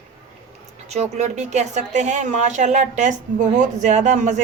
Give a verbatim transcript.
Chocolate भी कह सकते हैं। माशाल्लाह टेस्ट बहुत ज़्यादा मज़े